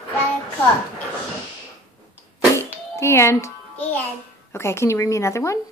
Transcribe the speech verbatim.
The end. The end. Okay, can you read me another one?